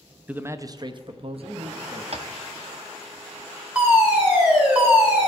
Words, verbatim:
To the magistrate's proposal.